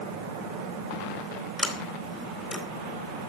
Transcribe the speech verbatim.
(no speech)